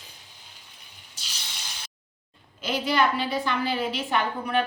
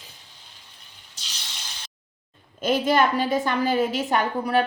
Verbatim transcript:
এই যে আপনাদের সামনে রেডি চাল কুমড়ার